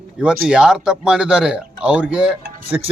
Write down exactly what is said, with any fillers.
ಇವತ್ತು ಯಾರು ತಪ್ಪು ಮಾಡಿದ್ದಾರೆ ಅವ್ರಿಗೆ ಶಿಕ್ಷೆ